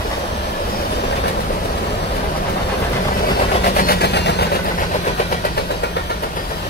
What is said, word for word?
(no speech)